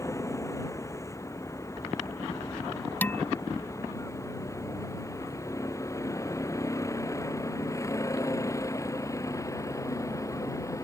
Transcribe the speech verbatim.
(no speech)